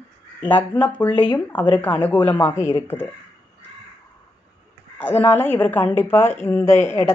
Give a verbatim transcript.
லக்ன புள்ளியும் அவருக்கு அனுகூலமாக இருக்குது. அதனால் இவர் கண்டிப்பாக இந்த இடத்த